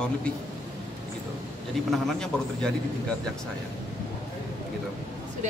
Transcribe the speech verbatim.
tahun lebih gitu. Jadi penahanannya baru terjadi di tingkat jaksa ya gitu.